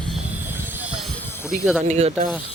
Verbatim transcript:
குடிக்க தண்ணி கேட்டால்